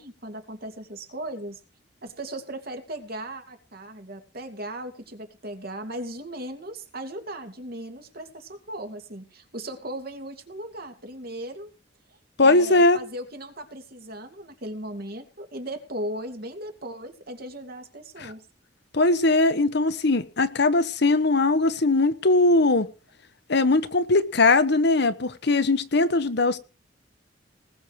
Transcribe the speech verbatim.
quando acontecem essas coisas, as pessoas preferem pegar a carga, pegar o que tiver que pegar, mas de menos ajudar, de menos prestar socorro, assim. O socorro vem em último lugar. Primeiro, pois é, é. fazer o que não está precisando naquele momento e depois, bem depois, é de ajudar as pessoas. Pois é, então assim, acaba sendo algo assim muito, é muito complicado, né? Porque a gente tenta ajudar os